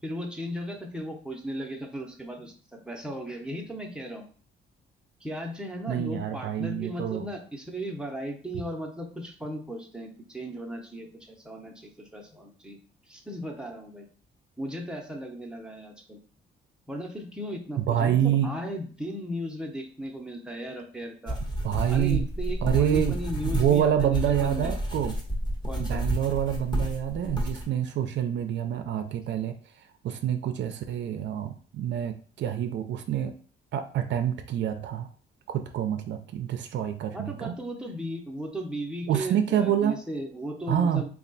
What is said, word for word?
फिर वो चेंज हो गया तो फिर वो खोजने लगे, तो फिर उसके बाद उसके साथ वैसा हो गया। यही तो मैं कह रहा हूँ कि आज जो है ना नहीं लोग यार भाई, पार्टनर भी ये तो मतलब ना इसमें भी वैरायटी और मतलब कुछ फन खोजते हैं कि चेंज होना चाहिए, कुछ ऐसा होना चाहिए, कुछ वैसा होना चाहिए। सच बता रहा हूँ भाई, मुझे तो ऐसा लगने लगा है आजकल। वरना फिर क्यों इतना खोजे, मतलब भाई आए दिन न्यूज में देखने को मिलता है यार अफेयर का। भाई अरे एक से एक अरे फनी फनी न्यूज वो भी वाला आते हैं बंदा याद है में। आपको? कौन सा? बैंगलोर वाला बंदा याद है जिसने सोशल मीडिया में आके पहले उसने कुछ ऐसे अ, मैं क्या ही वो उसने अटेम्प्ट किया था खुद को मतलब कि डिस्ट्रॉय हाँ करने तो का। का तो वो तो बी वो तो बीवी के उसने क्या बोला? ये से वो तो हाँ मतलब